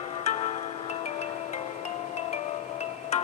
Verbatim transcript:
(no speech)